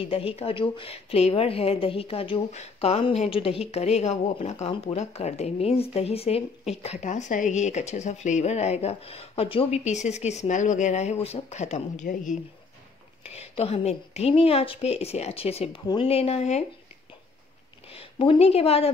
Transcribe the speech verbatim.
दही का जो फ्लेवर है, दही का जो काम है, जो दही करेगा वो अपना काम पूरा कर दे। मीन्स दही से एक खटास आएगी, एक अच्छा सा फ्लेवर आएगा और जो भी पीसेस की स्मेल वगैरह है वो सब ख़त्म हो जाएगी। तो हमें धीमी आंच पे इसे अच्छे से भून लेना है। भूनने के बाद अब